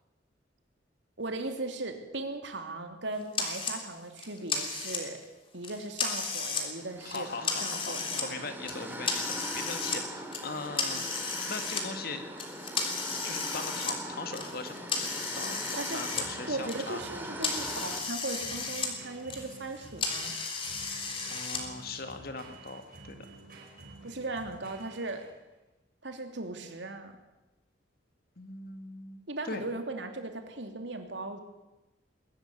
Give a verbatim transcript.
我的意思是，冰糖跟白砂糖的区别是，一个是上火的，一个是不上火的。我明白意思，我明白意思。变成血，嗯，那这个东西就是当糖糖水喝是吗？但是我觉得就是它或者是高高一餐，因为这个番薯嘛。啊，是啊，热量很高，对的。不是热量很高，它是它是主食啊。嗯。一般很多人会拿这个再配一个面包。